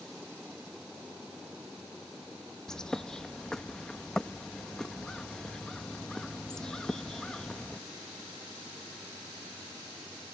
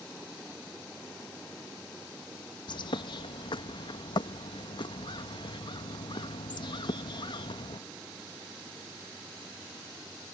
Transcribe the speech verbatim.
(no speech)